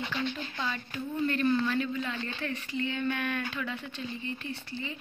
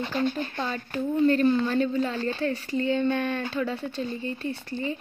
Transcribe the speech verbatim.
Welcome two part two. मेरी मम्मा ने बुला लिया था इसलिए मैं थोड़ा सा चली गई थी, इसलिए